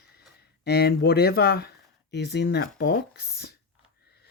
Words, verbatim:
And whatever is in that box,